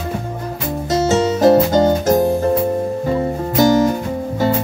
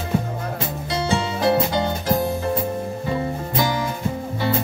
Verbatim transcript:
(no speech)